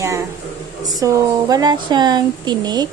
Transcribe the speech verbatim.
Yeah. So, wala siyang tinik.